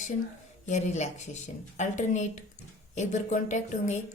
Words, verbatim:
या relaxation, alternate, एक बार contract होंगे